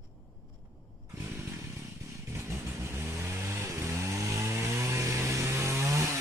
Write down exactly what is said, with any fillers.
(no speech)